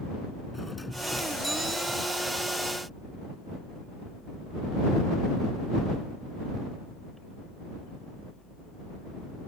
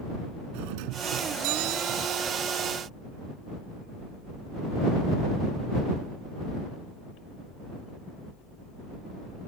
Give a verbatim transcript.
(no speech)